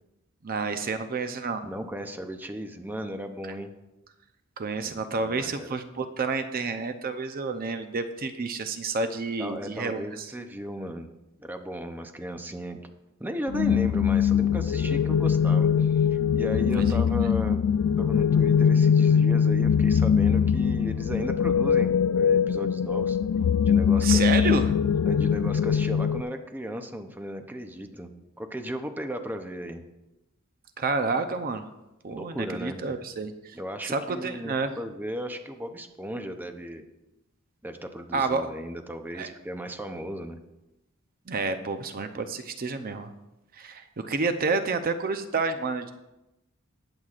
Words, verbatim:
Não, esse eu não conheço não. Não conhece Strawberry Chase? Mano, era bom, hein? Conheço não. Talvez se eu fosse botar na internet, talvez eu lembre. Devo ter visto assim, só de, Tal- É, de talvez relance. você viu, mano. Era bom, umas criancinhas que. Nem já nem lembro mais, só lembro que eu assistia que eu gostava. E aí eu Pode crer. tava, tava no Twitter esses dias aí, eu fiquei sabendo que eles ainda produzem é, episódios novos de negócio que eu Sério? assistia, né, de negócio que eu assistia lá quando eu era criança. Eu falei, não acredito. Qualquer dia eu vou pegar pra ver aí. Caraca, mano. Pô, Loucura, né? inacreditável isso aí. Eu acho Sabe que eu tenho. que, se É. for ver, eu acho que o Bob Esponja deve deve estar Ah, produzindo bom. ainda, talvez, porque é mais famoso, né? É, pô, principalmente pode ser que esteja mesmo. Eu queria até, tenho até curiosidade, mano,